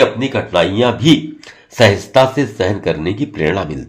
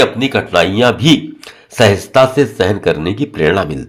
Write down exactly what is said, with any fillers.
अपनी कठिनाइयां भी सहजता से सहन करने की प्रेरणा मिलती है।